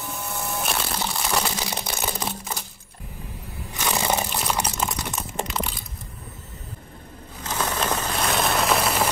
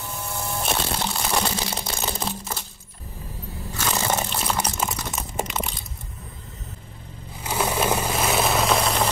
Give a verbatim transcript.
(no speech)